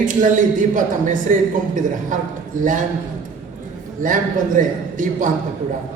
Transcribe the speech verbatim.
ಲೈಟ್ನಲ್ಲಿ ದೀಪ ತಮ್ಮ ಹೆಸರೇ ಇಟ್ಕೊಂಡ್ಬಿಟ್ಟಿದ್ರೆ heart lamp lamp ಅಂದರೆ ದೀಪ ಅಂತ ಕೂಡ